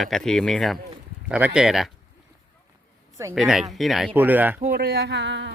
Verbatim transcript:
กระทีมนี่ครับแล้วแพ็กเกจอ่ะไปไหนที่ไหนภูเรือภูเรือค่ะ